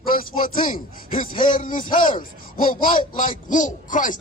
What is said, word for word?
Verse fourteen, his head and his hairs were white like wool. Christ